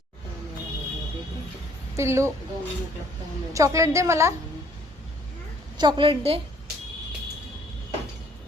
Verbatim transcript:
पिल्लू चॉकलेट दे मला, चॉकलेट दे.